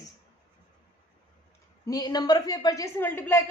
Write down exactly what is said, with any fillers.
number of year purchase से multiply